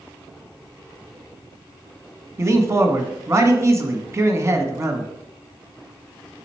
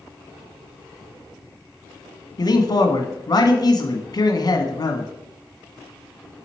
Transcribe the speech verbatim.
He leaned forward, riding easily, peering ahead at the road.